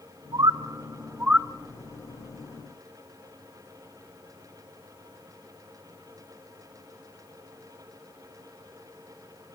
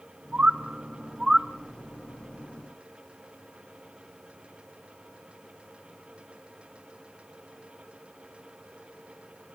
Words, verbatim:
(no speech)